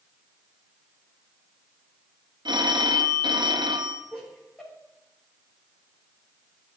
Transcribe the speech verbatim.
(no speech)